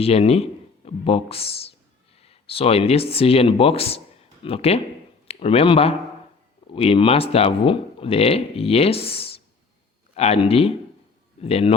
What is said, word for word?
decision box. So in this decision box, okay, remember we must have the yes and the no.